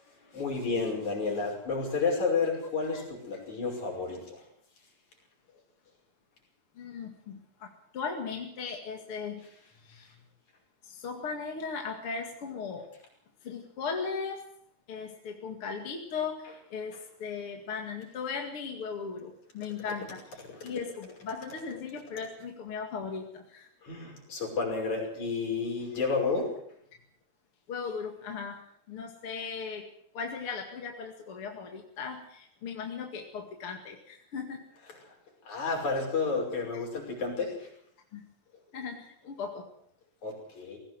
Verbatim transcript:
Muy bien, Daniela. Me gustaría saber cuál es tu platillo favorito. Actualmente es de sopa negra. Acá es como frijoles este, con caldito, este, bananito verde y huevo duro. Me encanta. Y es bastante sencillo, pero es mi comida favorita. Sopa negra. ¿Y lleva huevo? Huevo duro, ajá. No sé cuál sería la tuya, cuál es tu comida favorita. Me imagino que con picante. Ah, ¿parezco que me gusta el picante? Un poco. Ok.